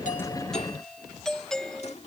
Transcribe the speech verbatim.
(no speech)